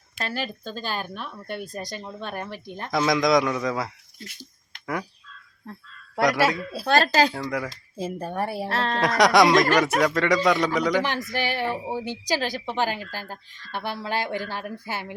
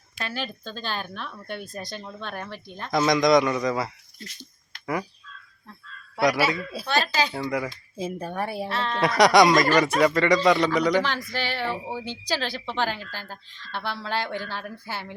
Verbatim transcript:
തന്നെ എടുത്തത് കാരണം നമുക്ക് വിശേഷം ഇങ്ങോട്ട് പറയാൻ പറ്റിയില്ല. അമ്മ എന്താ പറഞ്ഞോടത്തെ എന്താ പറയാ മനസ്സിലായോ നിശ്ചയുണ്ട്, പക്ഷെ ഇപ്പൊ പറയാൻ കിട്ടാൻ. അപ്പൊ നമ്മളെ ഒരു നാടൻ ഫാമിലി